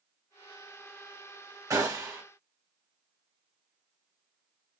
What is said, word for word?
(no speech)